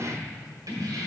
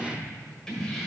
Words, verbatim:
(no speech)